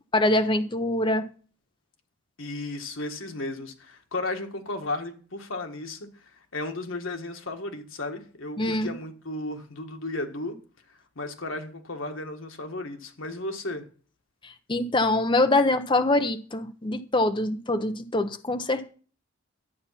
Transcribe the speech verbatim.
Hora de Aventura. Isso, esses mesmos. Coragem com o Covarde, por falar nisso, é um dos meus desenhos favoritos, sabe? Eu curtia Hum. muito do Dudu e Edu, mas Coragem com o Covarde era um dos meus favoritos. Mas e você? Então, o meu desenho favorito de todos, de todos, de todos, com certeza.